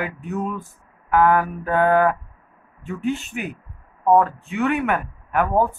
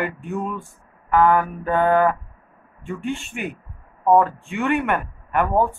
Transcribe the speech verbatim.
duels, and uh, judiciary or jurymen have also